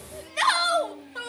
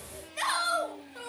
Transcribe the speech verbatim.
No!